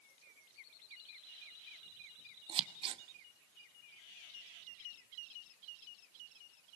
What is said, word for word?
(no speech)